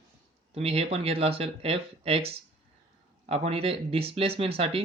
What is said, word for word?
तुम्ही हे पण घेतलं असेल एफ एक्स. आपण इथे डिस्प्लेसमेंटसाठी